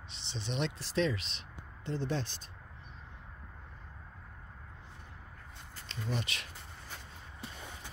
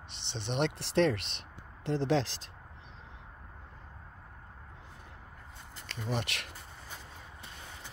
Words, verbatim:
She says, I like the stairs. They're the best. Okay, watch.